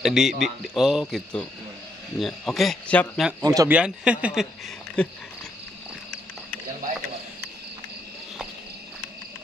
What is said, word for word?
di, di, di oh gitu ya. Oke siap ya Om Cobian.